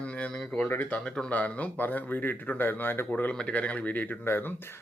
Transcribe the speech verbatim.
നിങ്ങൾക്ക് ഓൾറെഡി തന്നിട്ടുണ്ടായിരുന്നു, പറഞ്ഞ വീഡിയോ ഇട്ടിട്ടുണ്ടായിരുന്നു, അതിൻ്റെ കൂടുതലും മറ്റു കാര്യങ്ങൾ വീഡിയോ ഇട്ടിട്ടുണ്ടായിരുന്നു.